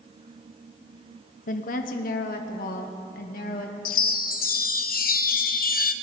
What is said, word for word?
Then glancing narrow at the wall, and narrow at